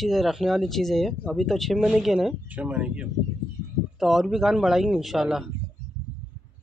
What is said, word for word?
चीज़ें रखने वाली चीज़ें है। अभी तो छः महीने की है ना, छः महीने की, तो और भी कान बढ़ाएंगे इंशाल्लाह।